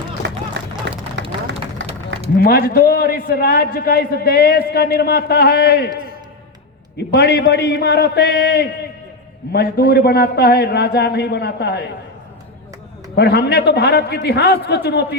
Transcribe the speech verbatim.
मजदूर इस राज्य का, इस देश का निर्माता है। ये बड़ी बड़ी इमारतें मजदूर बनाता है, राजा नहीं बनाता है। पर हमने तो भारत के इतिहास को चुनौती